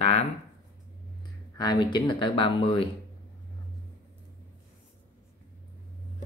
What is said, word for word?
tám, hai mươi chín là tới ba mươi.